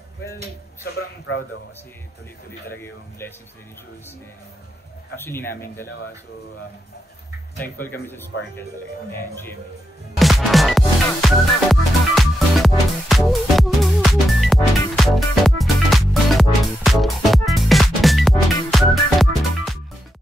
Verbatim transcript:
Well, sobrang proud ako kasi tuloy-tuloy talaga yung lessons ni Jules. Actually, namin dalawa. So, um, thankful kami sa Sparkle talaga and G M A.